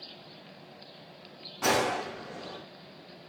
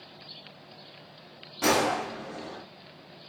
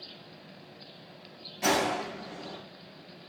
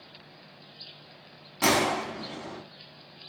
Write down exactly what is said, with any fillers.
(no speech)